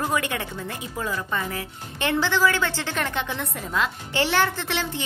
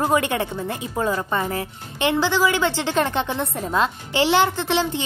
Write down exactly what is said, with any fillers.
കോടി കടക്കുമെന്ന് ഇപ്പോൾ ഉറപ്പാണ്. എൺപത് കോടി ബഡ്ജറ്റ് കണക്കാക്കുന്ന സിനിമ എല്ലാ അർത്ഥത്തിലും